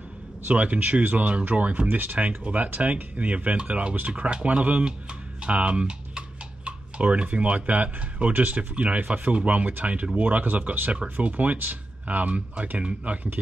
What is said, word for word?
so I can choose whether I'm drawing from this tank or that tank in the event that I was to crack one of them, um, or anything like that. Or just if, you know, if I filled one with tainted water, because I've got separate fill points, um, I can I can keep